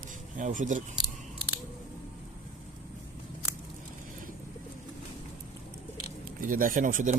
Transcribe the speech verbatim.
औषधेर এই যে দেখেন ওষুধের